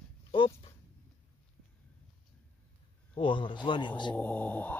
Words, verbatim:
Оп. О, он развалился. О.